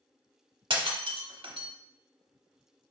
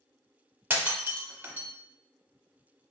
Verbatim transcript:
(no speech)